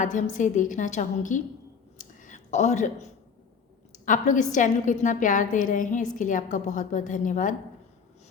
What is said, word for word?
माध्यम से देखना चाहूँगी। और आप लोग इस चैनल को इतना प्यार दे रहे हैं, इसके लिए आपका बहुत बहुत धन्यवाद।